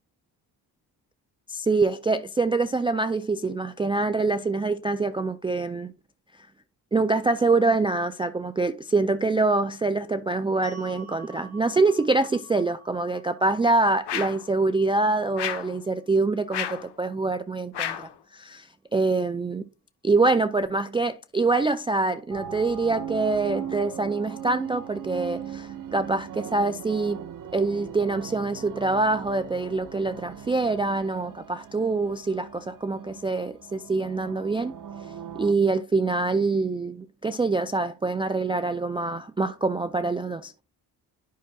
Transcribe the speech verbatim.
Sí, es que siento que eso es lo más difícil, más que nada en relaciones a distancia, como que mm, nunca estás seguro de nada, o sea, como que siento que los celos te pueden jugar muy en contra. No sé ni siquiera si celos, como que capaz la, la inseguridad o la incertidumbre como que te puede jugar muy en contra. Eh, y bueno, por más que, igual, o sea, no te diría que te desanimes tanto porque capaz que sabes si él tiene opción en su trabajo de pedirlo que lo transfieran o capaz tú, si las cosas como que se, se siguen dando bien y al final, qué sé yo, sabes, pueden arreglar algo más, más cómodo para los dos.